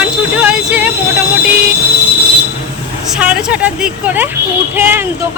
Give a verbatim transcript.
ছুটি হয়েছে মোটামুটি সাড়ে ছটার দিক করে। উঠে দোকান